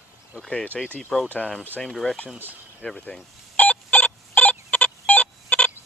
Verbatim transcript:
Okay, it's AT Pro time. Same directions, everything.